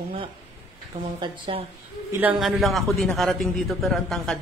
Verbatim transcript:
Oo nga, tumangkad siya. Ilang ano lang ako din nakarating dito pero ang tangkad